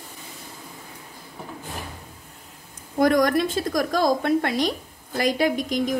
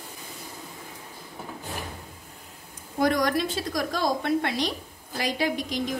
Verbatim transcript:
ஒரு ஒரு நிமிஷத்துக்கு ஒருக்கா ஓப்பன் பண்ணி லைட்டாக இப்படி கிண்டி